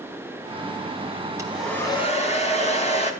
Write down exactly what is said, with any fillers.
(no speech)